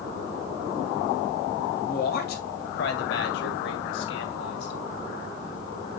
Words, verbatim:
What? Cried the Badger, greatly scandalized.